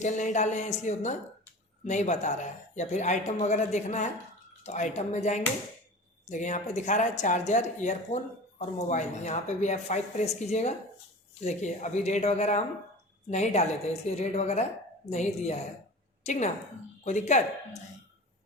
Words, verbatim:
नहीं डाले हैं इसलिए उतना नहीं बता रहा है। या फिर आइटम वगैरह देखना है तो आइटम में जाएंगे, देखिए यहाँ पे दिखा रहा है चार्जर, ईयरफोन और मोबाइल। यहाँ पे भी एफ फाइव प्रेस कीजिएगा तो देखिए अभी रेट वगैरह हम नहीं डाले थे इसलिए रेट वगैरह नहीं दिया है, ठीक ना, कोई दिक्कत।